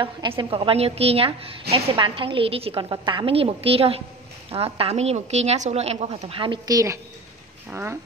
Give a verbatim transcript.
Em xem có bao nhiêu ki nhá. Em sẽ bán thanh lý đi chỉ còn có tám mươi nghìn một ki thôi. Đó, tám mươi nghìn một ki nhá. Số lượng em có khoảng tầm hai mươi ki này. Đó.